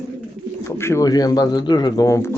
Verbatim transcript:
Przywoziłem bardzo dużo gołąbków.